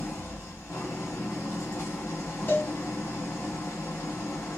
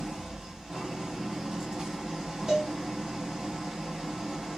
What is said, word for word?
(no speech)